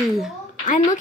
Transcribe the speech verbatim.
I'm looking